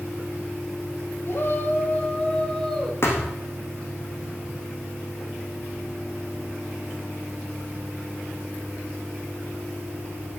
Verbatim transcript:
(no speech)